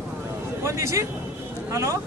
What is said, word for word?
कोण देशील? हॅलो